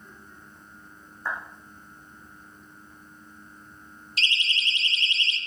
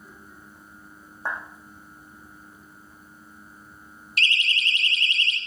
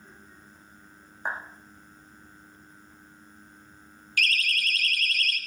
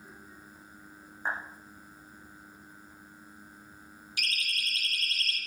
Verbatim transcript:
(no speech)